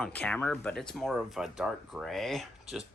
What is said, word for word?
on camera, but it's more of a dark gray, just